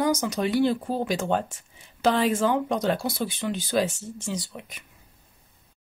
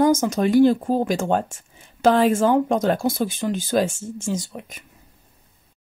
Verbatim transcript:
entre lignes courbes et droites, par exemple lors de la construction du Soassi d'Innsbruck.